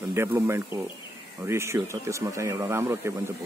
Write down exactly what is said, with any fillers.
डेभलपमेन्टको ratio छ त्यसमा चाहिँ एउटा राम्रो के भन्छ